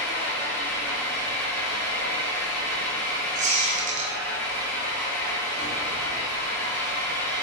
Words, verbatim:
(no speech)